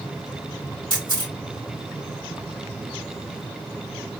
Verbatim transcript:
(no speech)